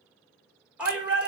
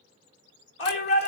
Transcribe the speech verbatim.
Are you ready?